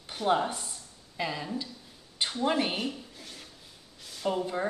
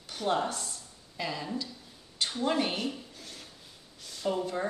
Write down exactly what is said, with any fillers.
plus and twenty over